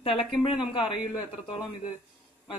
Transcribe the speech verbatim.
തിളയ്ക്കുമ്പോഴേ നമുക്ക് അറിയുള്ളൂ എത്രത്തോളം ഇത്